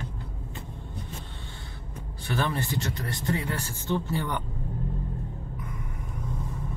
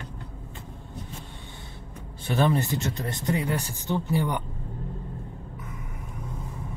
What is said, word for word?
sedamnaest i četrdeset tri, deset stupnjeva.